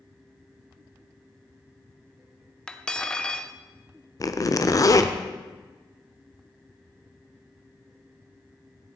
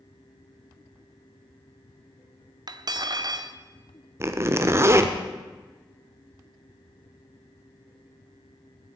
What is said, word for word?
(no speech)